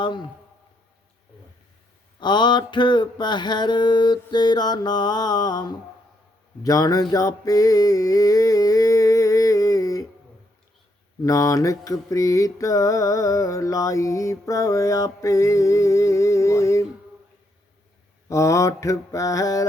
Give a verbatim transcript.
ਆਠ ਪਹਿਰ ਤੇਰਾ ਨਾਮ ਜਨ ਜਾਪੇ, ਨਾਨਕ ਪ੍ਰੀਤ ਲਾਈ ਪ੍ਰਭ ਆਪੇ। ਆਠ ਪਹਿਰ